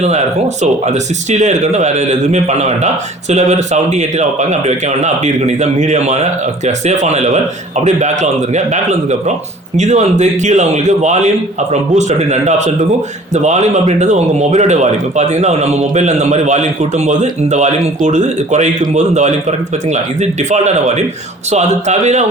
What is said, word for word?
தான் இருக்கும். ஸோ அந்த சிக்ஸ்டிலே இருக்கணும், வேறு இதில் எதுவுமே பண்ண வேண்டாம். சில பேர் செவன்ட்டி எயிட்டில் வைப்பாங்க, அப்படி வைக்க வேண்டாம். அப்படி இருக்கணும், இதுதான் மீடியமான சேஃபான லெவல். அப்படியே பேக்கில் வந்துருங்க. பேக்கில் வந்ததுக்கப்புறம் இது வந்து கீழே உங்களுக்கு வால்யூம் அப்புறம் பூஸ்ட் அப்படின்னு ரெண்டு ஆப்ஷன் இருக்கும். இந்த வால்யூம் அப்படின்றது உங்கள் மொபைலோட வால்யூம். இப்போ பார்த்தீங்கன்னா நம்ம மொபைலில் இந்த மாதிரி வால்யூம் கூட்டும் போது இந்த வால்யூம் கூடுது, குறைக்கும் போது இந்த வால்யூம் குறைக்குது பார்த்தீங்களா, இது டிஃபால்ட்டான வால்யூம். ஸோ அது தவிர